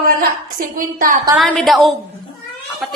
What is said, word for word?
Mga na, fifty, tarami daog.